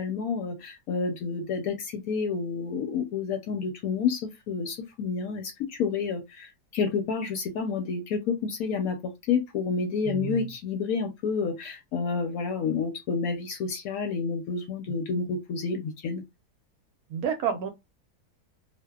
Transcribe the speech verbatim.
Finalement, heu heu, de d'a d'accéder aux aux aux attentes de tout le monde sauf, heu, sauf aux miens. Est-ce que tu aurais, heu, quelque part, je sais pas moi, des quelques conseils à m'apporter pour m'aider à mieux Mmh. équilibrer un peu, heu heu, voilà, heu, entre ma vie sociale et mon besoin de de me reposer le week-end? D'accord, bon.